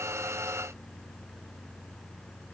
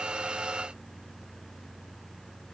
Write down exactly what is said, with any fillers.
(no speech)